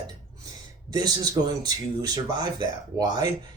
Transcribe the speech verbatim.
This is going to survive that. Why?